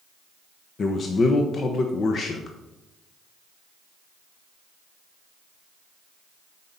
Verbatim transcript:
There was little public worship.